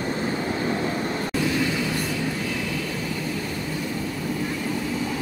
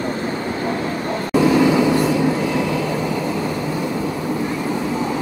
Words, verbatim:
(no speech)